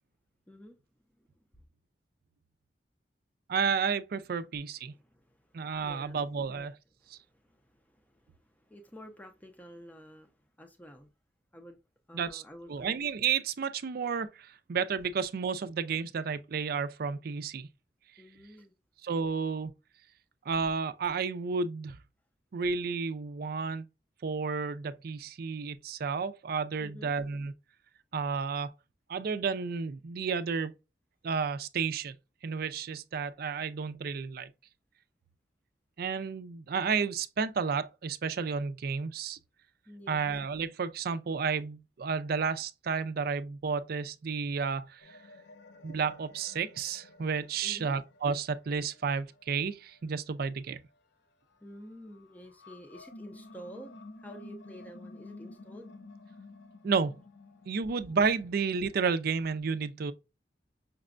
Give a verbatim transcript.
Mm-hmm. I I prefer P C na Yeah. above all else. It's more practical uh, as well. I would uh, That's I would true. I mean, it's much more better because most of the games that I play are from P C. mm, So, uh, I would really want for the P C itself other mm-hmm. than uh other than the other uh station in which is that I, I don't really like. And I, I've spent a lot, especially on games. Yeah. Uh, like for example, I uh, the last time that I bought is the uh, Black Ops Six, which Mm-hmm. uh, cost at least five k just to buy the game. Mm, I see. Is it installed? How do you play that one? Is it installed? No, you would buy the literal game and you need to.